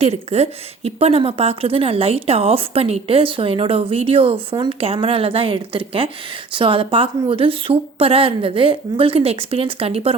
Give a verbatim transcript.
இருக்குது. இப்போ நம்ம பார்க்குறது நான் லைட்டை ஆஃப் பண்ணிவிட்டு ஸோ என்னோடய வீடியோ ஃபோன் கேமராவில் தான் எடுத்திருக்கேன். ஸோ அதை பார்க்கும்போது சூப்பராக இருந்தது. உங்களுக்கு இந்த எக்ஸ்பீரியன்ஸ் கண்டிப்பாக